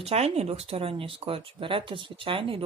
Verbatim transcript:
Звичайний двосторонній скотч берете звичайний